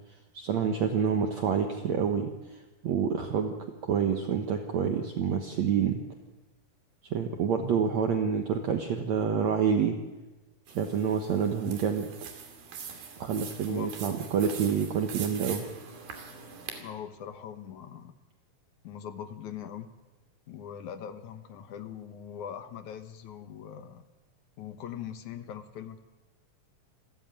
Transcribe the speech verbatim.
الصراحة أنا شايف إن هو مدفوع عليه كتير قوي، وإخراج كويس وإنتاج كويس وممثلين. شايف وبرضه حوار إن تركي آل الشيخ ده راعي ليه، شايف إن هو سندهم جامد وخلى الفيلم يطلع بكواليتي كواليتي جامدة أوي. هو بصراحة هم هم ظبطوا الدنيا قوي، والأداء بتاعهم كانوا حلو، وأحمد عز و... وكل الممثلين اللي كانوا في الفيلم